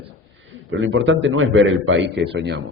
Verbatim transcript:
Pero lo importante no es ver el país que soñamos.